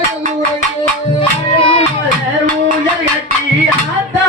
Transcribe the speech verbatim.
ஊஞ்சல் கட்டி ஆத்தா